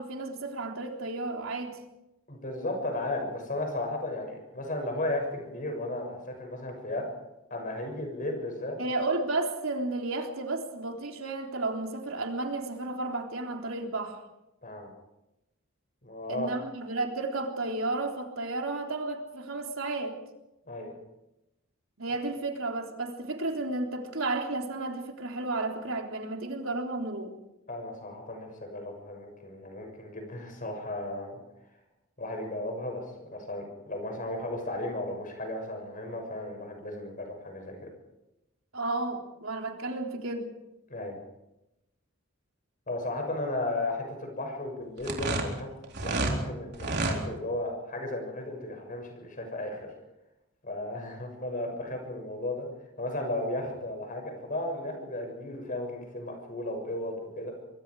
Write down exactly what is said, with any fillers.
في ناس بتسافر عن طريق الطيارة عادي. بالظبط انا عارف، بس انا صراحه يعني مثلا لو هو يخت كبير وانا هسافر مثلا في يخت، اما هيجي الليل بالذات. يعني اقول بس ان اليخت بس بطيء شوية، يعني انت لو مسافر المانيا تسافرها في اربع ايام عن طريق البحر. آه. انما اه. البلاد تركب طيارة، فالطيارة هتاخدك في خمس ساعات. ايوه. هي دي الفكرة، بس بس فكرة ان انت تطلع رحلة سنة دي فكرة حلوة على فكرة، عجباني، ما تيجي نجربها ونروح. انا صراحه نفسي اجربها، ممكن يعني ممكن جدا الصراحه الواحد يجربها، بس مثلا لو مثلا هو خلص تعليم او لو مش حاجه مثلا مهمه، فعلا الواحد لازم يجرب حاجه زي كده. اه، وانا بتكلم في كده. يعني هو صراحة أنا حتة البحر وبالليل دي أنا بشوف يعني ممكن يعني اللي هو حاجة زي المحيط، أنت حرفيا مش هتبقي شايفة آخر. ف... فأنا بخاف من الموضوع ده. فمثلا لو يخت ولا حاجة، فطبعا اليخت بيبقى كبير وفيه أماكن كتير مقفولة وأوض وكده.